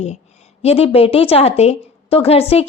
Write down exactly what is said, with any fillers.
यदि बेटे चाहते तो घर से